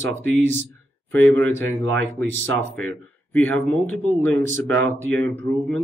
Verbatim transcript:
of these favorite and likely software. We have multiple links about the improvements